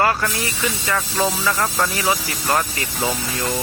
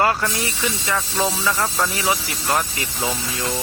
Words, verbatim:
ล้อคันนี้ขึ้นจากลมนะครับตอนนี้รถสิบล้อติดลมอยู่